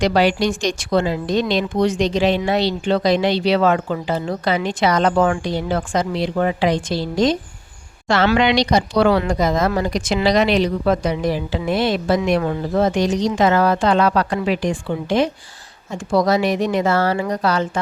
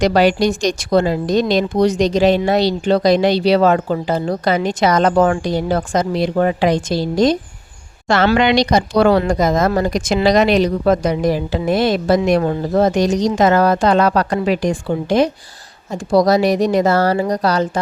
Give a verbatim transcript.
అయితే బయట నుంచి తెచ్చుకోనండి. నేను పూజ దగ్గర అయినా ఇంట్లోకైనా ఇవే వాడుకుంటాను, కానీ చాలా బాగుంటాయండి. ఒకసారి మీరు కూడా ట్రై చేయండి. సాంబ్రాణి కర్పూరం ఉంది కదా, మనకి చిన్నగానే వెలిగిపోద్దండి, వెంటనే ఇబ్బంది ఏమి ఉండదు. అది వెలిగిన తర్వాత అలా పక్కన పెట్టేసుకుంటే అది పొగ అనేది నిదానంగా కాలుతా